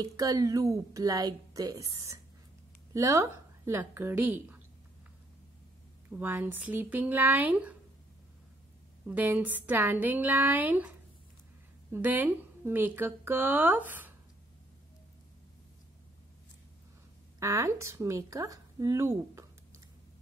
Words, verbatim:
make a loop like this. L, lakdi. One sleeping line, then standing line, then make a curve and make a loop.